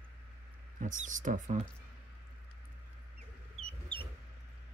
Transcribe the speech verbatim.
That's the stuff, huh?